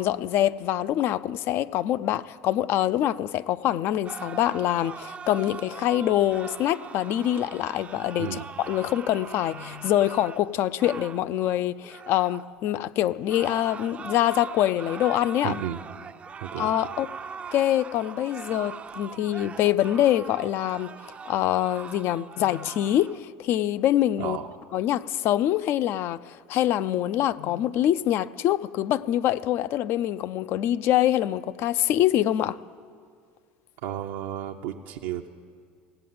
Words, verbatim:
dọn dẹp và lúc nào cũng sẽ có một bạn có một uh, lúc nào cũng sẽ có khoảng năm đến sáu bạn là cầm những cái khay đồ snack và đi đi lại lại, và để cho mọi người không cần phải rời khỏi cuộc trò chuyện để mọi người um, kiểu đi uh, ra ra quầy để lấy đồ ăn ấy ạ. Ừ. Okay. Uh, ok, còn bây giờ thì về vấn đề gọi là uh, gì nhỉ, giải trí thì bên mình muốn có nhạc sống hay là hay là muốn là có một list nhạc trước và cứ bật như vậy thôi ạ? Tức là bên mình có muốn có đi jay hay là muốn có ca sĩ gì không ạ? Ờ, buổi chiều